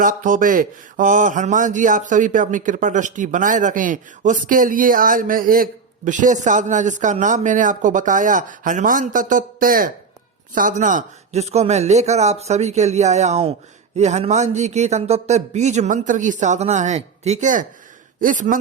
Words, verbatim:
प्राप्त हो गए और हनुमान जी आप सभी पे अपनी कृपा दृष्टि बनाए रखें। उसके लिए आज मैं एक विशेष साधना जिसका नाम मैंने आपको बताया हनुमान तत्वोत्तय साधना, जिसको मैं लेकर आप सभी के लिए आया हूँ। ये हनुमान जी की तंत्रोत्तय बीज मंत्र की साधना है। ठीक है, इस मंत्र